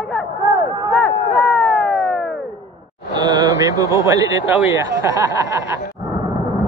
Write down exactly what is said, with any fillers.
Uh, member baru balik dari tarawih lah.